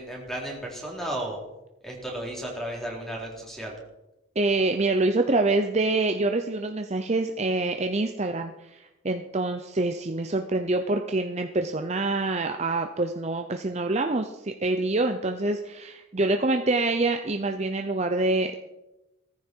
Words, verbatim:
en plan en persona o esto lo hizo a través de alguna red social? Eh, mira, lo hizo a través de, yo recibí unos mensajes eh, en Instagram, entonces sí me sorprendió porque en, en persona, ah, pues no, casi no hablamos, sí, él y yo, entonces yo le comenté a ella y más bien en lugar de